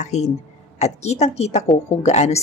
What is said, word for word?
akin at kitang-kita ko kung gaano